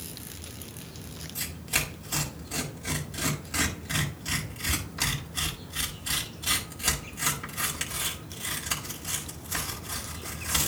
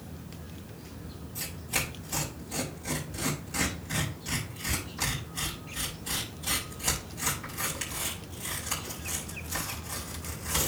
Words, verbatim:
(no speech)